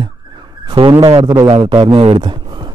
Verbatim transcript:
phone కూడా పడతలేదు, turn పెడితే